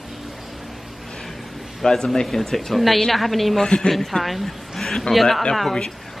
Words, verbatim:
Guys, I'm making a TikTok. No, you're not having any more screen time. You're well, not allowed.